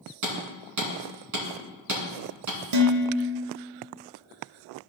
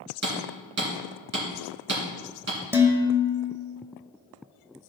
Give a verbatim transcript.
(no speech)